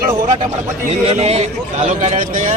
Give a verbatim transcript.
ಹೋರಾಟ ಮಾಡ್ಕೊತೀವಿ ತಾಲೂಕಾಡಳಿತ